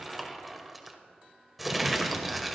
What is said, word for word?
(no speech)